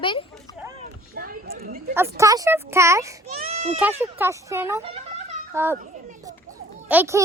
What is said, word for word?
Ben of Cash of Cash and Cash of Cash channel, uh, aka